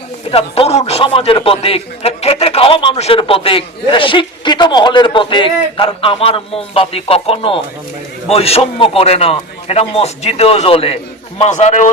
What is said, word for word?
এটা তরুণ সমাজের প্রতীক, খেতে খাওয়া মানুষের প্রতীক, শিক্ষিত মহলের প্রতীক। কারণ আমার মোমবাতি কখনো বৈষম্য করে না, এটা মসজিদেও জ্বলে, মাজারেও